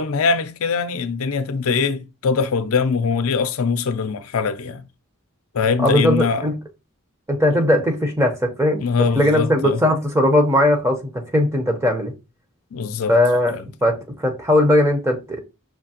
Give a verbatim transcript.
لما هيعمل كده يعني الدنيا تبدأ ايه تتضح قدامه هو ليه اصلا وصل للمرحلة دي يعني. اه فهيبدأ بالظبط، يمنع. انت انت هتبدا تكفش نفسك، فاهم؟ اه فتلاقي نفسك بالظبط اه. بتصرف تصرفات معينه، خلاص انت فهمت انت بتعمل ايه. ف... بالظبط فعلا. فت... فتحاول بقى ان انت